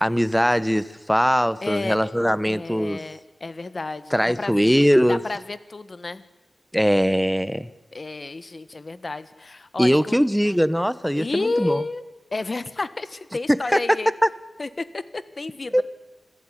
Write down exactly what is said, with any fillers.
amizades falsas, É, relacionamentos é, é verdade. Dá pra dá pra traiçoeiros. ver tudo, né. É. É, gente, é verdade. Olha, Eu que o inclu diga, nossa, ia ser muito bom. Ih, é verdade, tem história aí, hein. Tem vida.